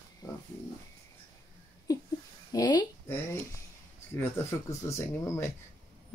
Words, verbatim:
Vad fint. Hej. Hej. Ska du äta frukost på sängen med mig?